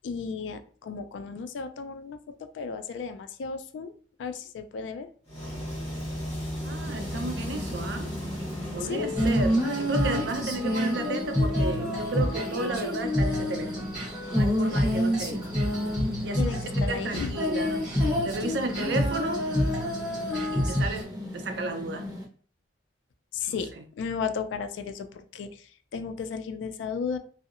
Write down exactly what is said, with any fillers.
Y como cuando uno se va a tomar una foto, pero hacerle demasiado zoom, a ver si se puede ver. Ah, está muy bien eso, ¿ah? ¿eh? Podría sí. ser. Yo creo que vas a tener que ponerte atenta porque yo creo que toda la verdad está en ese teléfono. No hay forma de que no se y así te quedas tranquila, ¿no? Te revisas el teléfono y te sale, te saca la duda. Sí, no sé. Me va a tocar hacer eso porque tengo que salir de esa duda.